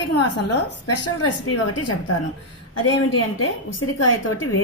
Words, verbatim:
కార్తీక మాసంలో special recipe ఒకటి చెప్తాను. అదేమిటి అంటే ఉసిరికాయతోటి